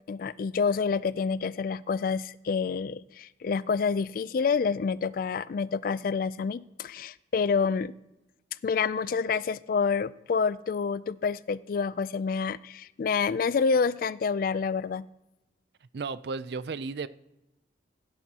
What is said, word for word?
venga, y yo soy la que tiene que hacer las cosas, eh, las cosas difíciles, las- me toca, me toca hacerlas a mí. Pero mm, mira, muchas gracias por, por tu, tu perspectiva, José. Me ha, me ha, me ha servido bastante hablar, la verdad. No, pues yo feliz de